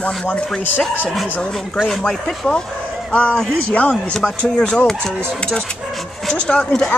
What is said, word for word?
one one three six, and he's a little gray and white pit bull. Uh, he's young. He's about two years old, so he's just just out into